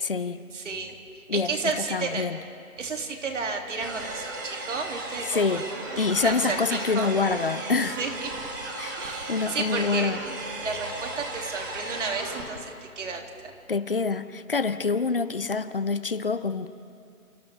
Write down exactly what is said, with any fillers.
Sí. Sí. Es Bien, que esa esta sí está te la, bien. esa sí te la tiran cuando sos chico, ¿viste? Como Sí, y son esas cosas que acertijos. uno guarda. Sí. Uno, Sí, uno guarda. porque la respuesta te sorprende una vez, entonces te queda, ¿viste? Te queda. Claro, es que uno quizás cuando es chico, como